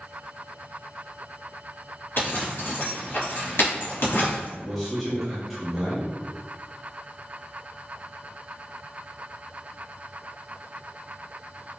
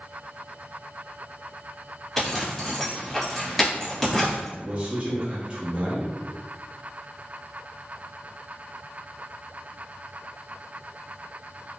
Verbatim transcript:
Was je gaat voor mij.